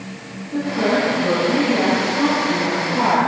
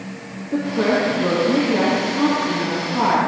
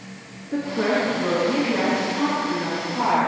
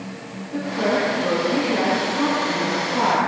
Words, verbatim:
The third floor areas have been occupied.